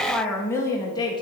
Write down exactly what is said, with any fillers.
require a million a day